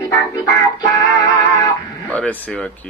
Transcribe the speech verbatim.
Apareceu aqui.